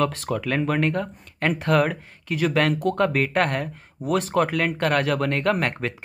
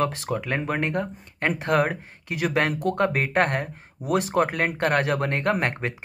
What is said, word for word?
Of Scotland बनेगा। And third कि जो बैंको का बेटा है वो स्कॉटलैंड का राजा बनेगा मैकबेथ